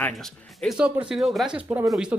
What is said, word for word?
años. Esto por sido, gracias por haberlo visto.